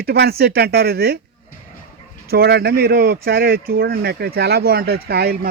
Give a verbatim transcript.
ఇటు పనస చెట్టు అంటారు ఇది. చూడండి మీరు ఒకసారి చూడండి, ఇక్కడ చాలా బాగుంటుంది కాయలు.